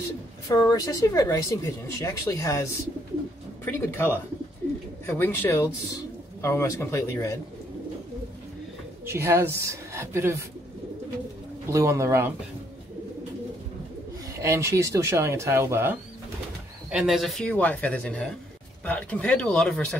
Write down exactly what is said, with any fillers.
For a recessive red racing pigeon, she actually has pretty good colour. Her wing shields are almost completely red. She has a bit of blue on the rump, and she's still showing a tail bar, and there's a few white feathers in her. But compared to a lot of recessive